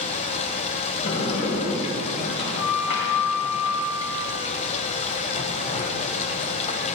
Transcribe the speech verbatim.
(no speech)